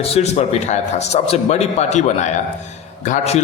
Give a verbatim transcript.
शीर्ष पर बिठाया था, सबसे बड़ी पार्टी बनाया, घाटशिला